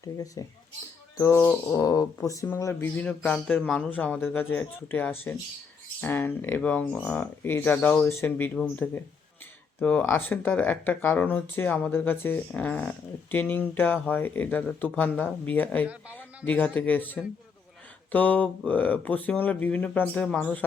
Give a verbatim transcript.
ঠিক আছে। তো পশ্চিমবাংলার বিভিন্ন প্রান্তের মানুষ আমাদের কাছে ছুটে আসেন অ্যান্ড এবং এই দাদাও এসেছেন বীরভূম থেকে। তো আসেন তার একটা কারণ হচ্ছে আমাদের কাছে ট্রেনিংটা হয়, এই দাদা তুফানদা বিহার দীঘা থেকে এসছেন। তো পশ্চিমবাংলার বিভিন্ন প্রান্তের মানুষ